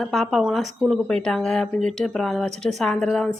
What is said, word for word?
பாப்பா அவங்களாம் ஸ்கூலுக்கு போயிட்டாங்க அப்படின்னு சொல்லிட்டு அப்புறம் அதை வச்சுட்டு சாயந்தரம் தான் வந்து